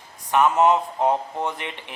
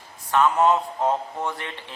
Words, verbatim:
sum of opposite